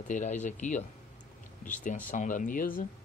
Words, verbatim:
Laterais aqui, ó, de extensão da mesa.